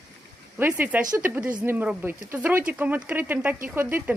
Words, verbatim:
Лисиця, а що ти будеш з ним робити? То з ротиком відкритим так і ходити?